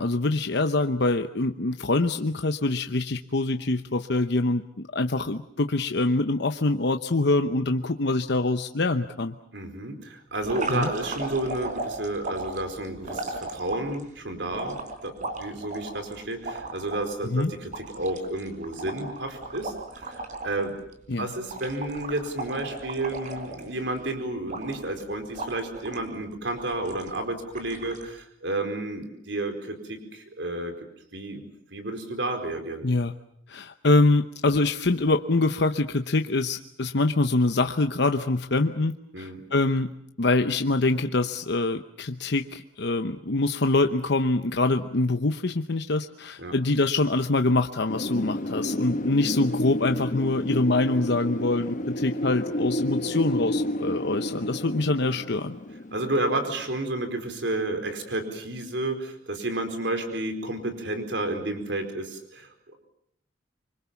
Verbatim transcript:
Also, würde ich eher sagen, bei im im Freundesumkreis würde ich richtig positiv drauf reagieren und einfach wirklich, ähm, mit 'nem offenen Ohr zuhören und dann gucken, was ich daraus lernen kann. Mhm. Also, da Mhm. ist schon so 'ne gewisse also, da ist so 'n gewisses Vertrauen schon da, da wie so wie ich das verstehe. Also, dass dass die Mhm. Kritik auch irgendwo sinnhaft ist. Äh, Ja. was ist, wenn jetzt zum Beispiel, hm, jemand, den du nicht als Freund siehst, vielleicht jemand 'n Bekannter oder 'n Arbeitskollege, ähm, dir Kritik, äh, gibt? Wie wie würdest du da reagieren? Ja. Ähm, also, ich finde immer, ungefragte Kritik ist ist manchmal so 'ne Sache, grade von Fremden, Mhm. ähm, weil ich immer denke, dass, äh, Kritik, ähm, muss von Leuten kommen, grade im Beruflichen finde ich das, Ja. äh, die das schon alles mal gemacht haben, was du gemacht hast und nicht so grob einfach nur ihre Meinung sagen wollen und Kritik halt aus Emotionen raus, äh, äußern. Das würde mich dann eher stören. Also, du erwartest schon so 'ne gewisse Expertise, dass jemand zum Beispiel kompetenter in dem Feld ist.